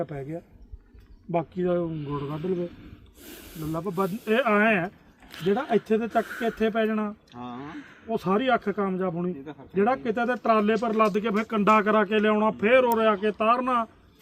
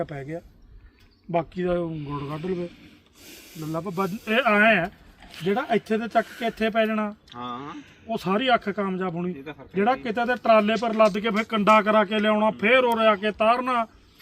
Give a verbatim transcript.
ਪੈ ਗਿਆ ਬਾਕੀ ਦਾ ਗੁੜ ਕੱਢ ਲਵੇ ਲੱਲਾ ਪਾ ਇਹ ਆਏ ਆ ਜਿਹੜਾ ਇੱਥੇ ਤੇ ਚੱਕ ਕੇ ਇੱਥੇ ਪੈ ਜਾਣਾ ਹਾਂ ਉਹ ਸਾਰੀ ਅੱਖ ਕਾਮਯਾਬ ਹੋਣੀ ਜਿਹੜਾ ਕਿਤੇ ਤੇ ਟਰਾਲੇ ਪਰ ਲੱਦ ਕੇ ਫਿਰ ਕੰਡਾ ਕਰਾ ਕੇ ਲਿਆਉਣਾ ਫਿਰ ਉਰੇ ਆ ਕੇ ਤਾਰਨਾ